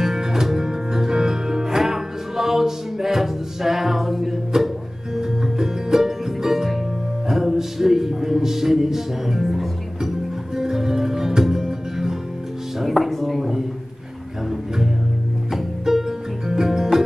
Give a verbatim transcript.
Half as lonesome as the sound of a sleeping city sound. Sunday morning coming down.